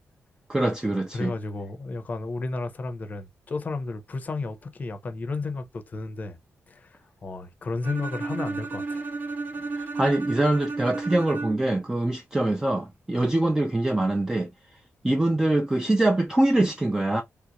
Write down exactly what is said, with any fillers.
그렇지, 그렇지. 그래가지고 약간 우리나라 사람들은 저 사람들을 불쌍히 어떻게 약간 이런 생각도 드는데 어, 그런 생각을 하면 안 될 것 같아. 아니, 이 사람들 내가 특이한 걸 본 게 그 음식점에서 여직원들이 굉장히 많은데 이분들 그 히잡을 통일을 시킨 거야.